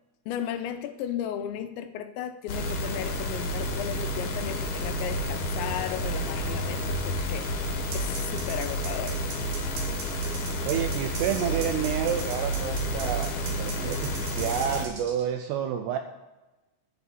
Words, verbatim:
Normalmente cuando uno interpreta tiene que tener como un todos los días también que tenga que descansar o relajar la mente porque es súper agotador. Oye, ¿y ustedes no tienen miedo que ahora con esta inteligencia artificial y todo eso los va